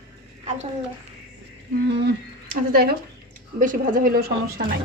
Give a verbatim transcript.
আচ্ছা যাই হোক, বেশি ভাজা হইলেও সমস্যা নাই।